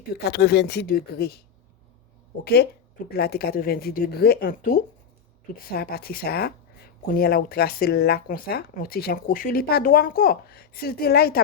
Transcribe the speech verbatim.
que quatre-vingt-dix degrés. OK? Tout là c'est quatre-vingt-dix degrés en tout. Tout ça partie ça. Qu'on y a là ou tracer là comme ça, on petit Jean crochet, il pas droit encore. S'il était là, il